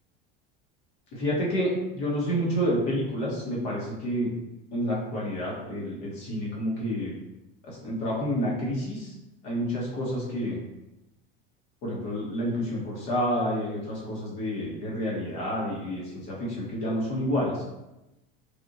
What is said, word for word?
Fíjate que yo no soy mucho de ver películas, me parece que en la actualidad el, el cine como que ha entrado como en una crisis, hay muchas cosas que, por ejemplo, la inclusión forzada y hay otras cosas de, de realidad y, y de ciencia ficción que ya no son iguales.